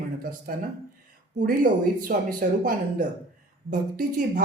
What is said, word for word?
म्हणत असताना पुढील ओळीत स्वामी स्वरूपानंद भक्तीची